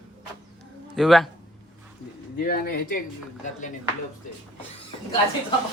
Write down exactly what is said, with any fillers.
दिव्या दिव्याने ह्याचे घातल्याने ग्लोव्स ते